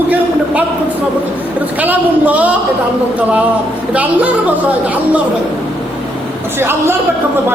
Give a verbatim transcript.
পাঠ করছিল এটা কালামুল্লাহ, এটা আল্লাহ তাআলা, এটা আল্লাহর ভাষা, এটা আল্লাহর ভাষা। সেই আল্লাহর ব্যাখ্যা